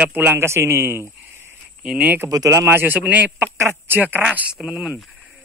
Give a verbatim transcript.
pulang ke sini. Ini kebetulan Mas Yusuf ini pekerja keras teman-teman.